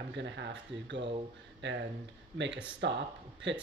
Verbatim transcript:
I'm gonna have to go and make a stop, pit